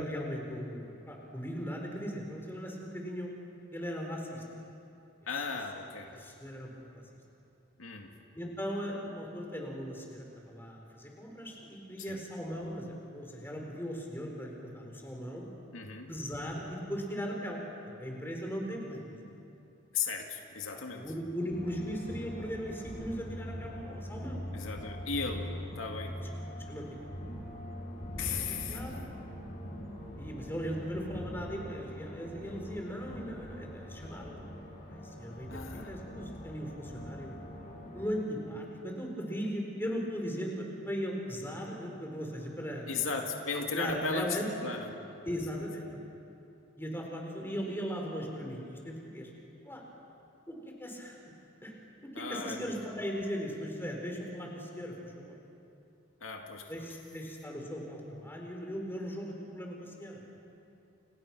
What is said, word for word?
realmente, pá, comigo nada, quer dizer, mas ele era assim um bocadinho, ele era racista. Ah, ok. Ele era um pouco racista. Hum. Então, uma altura tem uma senhora que estava lá a fazer compras e pedia salmão, mas, ou seja, ela pediu ao senhor para lhe cortar o salmão, uhum. pesar e depois tirar a pele. A empresa não tem prejuízo. Certo, exatamente. O único prejuízo seria perder os cinco minutos a tirar a pele ao salmão. Exatamente. E ele, está bem. Diz que não tinha. Nada. E, mas ele, ele também não falava nada inglês. E ele, ele dizia não, não, não, ele chamava. O senhor veio dizer, mas tem ali um funcionário, um antipático. Então eu pedi, eu não estou a dizer para ele pesar, ou seja, para. Exato, para ele tirar a pele a disciplinar. Exatamente. E eu estava a falar com ele e ele ia lá de longe para mim, isto é português. Lá, o que é que essa. O que é que ah, essa senhora está a dizer isso? Mas José, deixa-me falar com o senhor, por favor. Ah, pois. Deixe estar no seu local de trabalho e eu, eu resolvo o problema com a senhora.